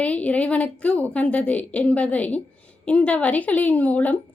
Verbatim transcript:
இறைவனுக்கு உகந்தது என்பதை இந்த வரிகளின் மூலம்